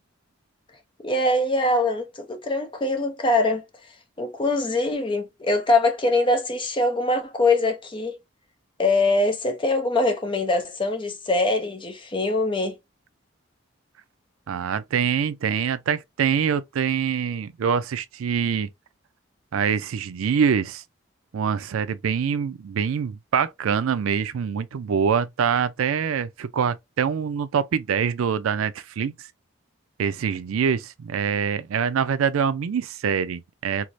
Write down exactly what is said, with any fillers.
E aí, Alan, tudo tranquilo, cara? Inclusive, eu tava querendo assistir alguma coisa aqui. É, você tem alguma recomendação de série, de filme? Ah, tem, tem, até que tem. Eu tenho, eu assisti a esses dias uma série bem, bem bacana mesmo, muito boa. Tá até ficou até um, no top dez do da Netflix esses dias. É, é na verdade é uma minissérie. É